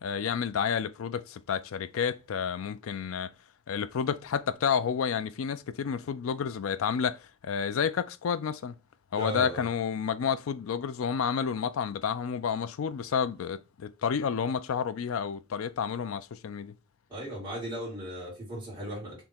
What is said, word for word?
آه، يعمل دعاية لبرودكتس بتاعت شركات، آه، ممكن آه، البرودكت حتى بتاعه هو. يعني في ناس كتير من الفود بلوجرز بقت عاملة آه، زي كاك سكواد مثلا. هو ده اه كانوا مجموعة فود بلوجرز، وهم عملوا المطعم بتاعهم وبقى مشهور بسبب الطريقة اللي هم اتشهروا بيها، أو طريقة تعاملهم مع السوشيال ميديا. ايوه، ما عادي لقوا ان في فرصه حلوه، احنا